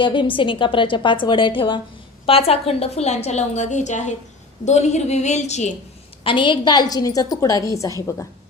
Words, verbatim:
या भीमसेनी कापराच्या पाच वड्या ठेवा, पाच अखंड फुलांच्या लवंगा घ्यायच्या आहेत, दोन हिरवी वेलची आणि एक दालचिनीचा तुकडा घ्यायचा आहे बघा।